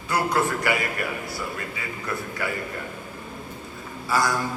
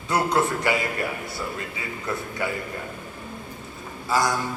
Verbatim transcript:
do Kofi Kayega. So we did Kofi Kayega. And